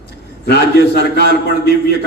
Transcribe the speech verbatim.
રાજ્ય સરકાર પણ દિવ્ય